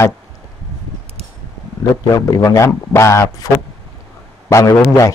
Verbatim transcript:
đứt vô bị vào ngắm ba phút ba mươi bốn giây.